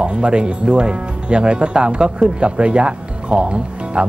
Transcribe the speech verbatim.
ของมะเร็งอีกด้วยอย่างไรก็ตามก็ขึ้นกับระยะของ